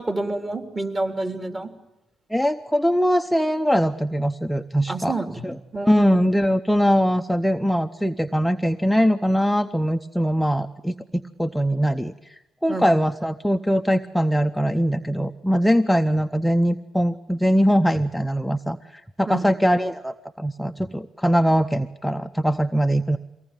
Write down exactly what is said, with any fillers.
子供もみんな同じ値段？え、子供はせんえんぐらいだった気がする。確あ、そうか。なんですよ。ううん。ん。で、大人はさ、で、まあ、ついていかなきゃいけないのかなと思いつつも、まあ、行く行くことになり、今うん。回はさ、東京体育館であるからいいんだけど、まあ、前回のなんか全日本、全日本杯みたいなのはさ、高うん。崎アリーナだったからさ、ちょっと神奈川県から高崎まで行くの